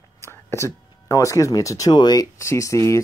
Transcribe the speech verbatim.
It's a, oh, excuse me, it's a two oh eight c c.